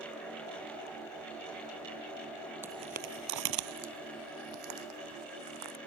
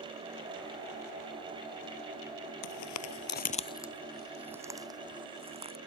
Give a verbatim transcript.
(no speech)